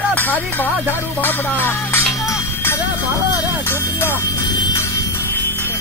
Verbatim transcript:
थारी भा झाड़ू बापड़ा अरे भालो अरे शुक्रिया